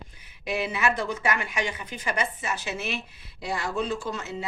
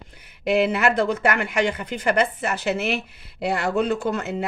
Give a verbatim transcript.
آه النهارده قلت اعمل حاجه خفيفه بس عشان ايه، آه اقول لكم ان